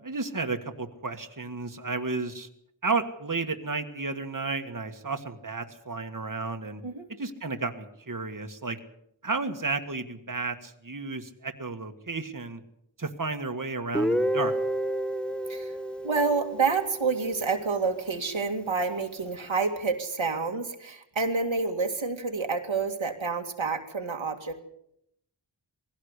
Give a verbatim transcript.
I just had a couple questions. I was out late at night the other night and I saw some bats flying around, and Mhm. it just kind of got me curious. Like, how exactly do bats use echolocation to find their way around in the dark? Well, bats will use echolocation by making high-pitched sounds, and then they listen for the echoes that bounce back from the object